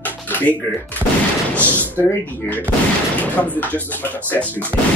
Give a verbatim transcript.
bigger, sturdier, it comes with just as much accessories.